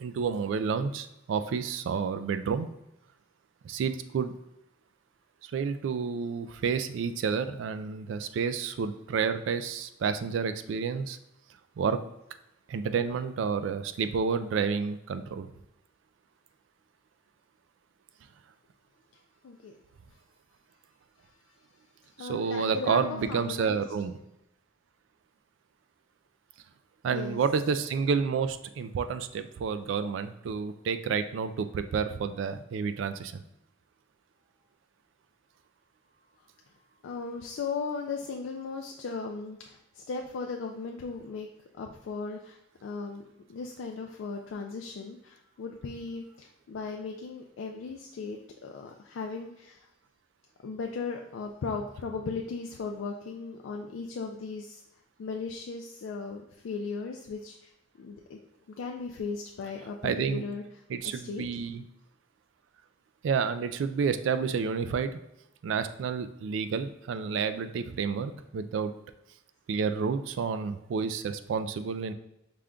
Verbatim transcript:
into a mobile lounge, office, or bedroom. Seats could swale to face each other, and the space would prioritize passenger experience, work, entertainment, or uh, sleepover driving control. Okay. Uh, So la- the lack car of becomes a compromise. room. And what is the Yes. single most important step for government to take right now to prepare for the A V transition? Um, so the single most um, step for the government to make up for um, this kind of uh, transition would be by making every state uh, having better uh, prob probabilities for working on each of these malicious uh, failures which it can be faced by a I particular think it uh, should state. be, yeah, and it should be establish a unified national legal and liability framework without clear rules on who is responsible in